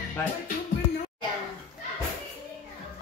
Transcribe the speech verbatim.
Bye.